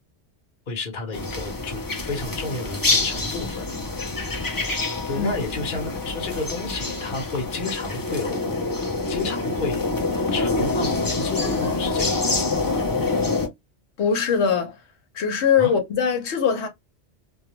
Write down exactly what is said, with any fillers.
会是它的一个主非常重要的组成部分。对，那也就相当于说，这个东西它会经常会有，经常会重蹈覆辙，是这样子。不是的，只是我们在制作它。